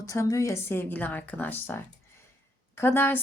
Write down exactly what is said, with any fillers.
unutamıyor ya sevgili arkadaşlar. Kader